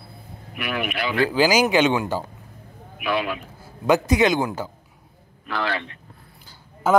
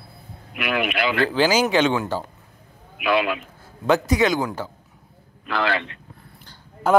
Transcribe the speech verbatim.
వినయం కలిగి ఉంటాం, భక్తి కలిగి ఉంటాం. అలా